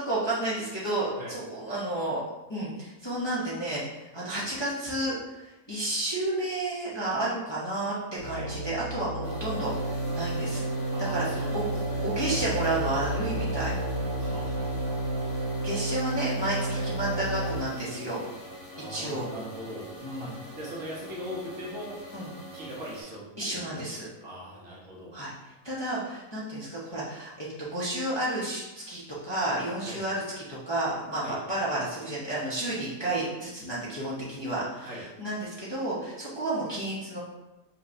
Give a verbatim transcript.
かわかんないですけど、そこあの、うん、そんなんでね、あのはちがついっ週目があるかなって感じで、あとはもうほとんどないんです。だからお、お月謝もらうのは悪いみたい。月謝はね、毎月決まった額なんですよ、一応。で、その休みが多くても、金額は一緒。一緒なんです。ああ、なるほど。はい。ただ、なんていうんですか、ほら、えっと、ご週ある月とか、よん週ある月とか、まあ、バラバラするじゃん、あの週にいっかいずつなんで、基本的には。はい、なんですけど、そこはもう均一の